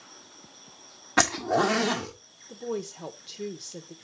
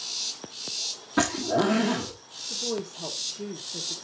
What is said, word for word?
The boys helped too, said the